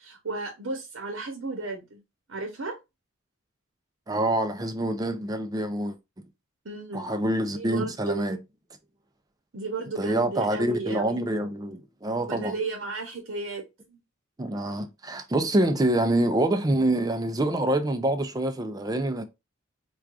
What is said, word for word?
وبُص على حزب وداد، عارفها؟ اه، على حزب وداد قلبي يا ابوي. إمم، وهقول دي لزبين برضه سلامات. دي برضه ضيعت جامدة عليه أوي، أوي، العمر يا ابوي، اه وأنا طبعا. ليّا معاه حكايات. آه. بصي انت يعني واضح ان يعني ذوقنا قريب من بعض شويه في الاغاني.